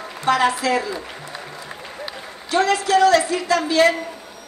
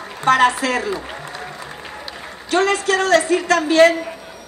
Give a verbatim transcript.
para hacerlo. Yo les quiero decir también